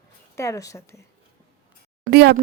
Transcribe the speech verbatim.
তেরোর সাথে। যদি আপনি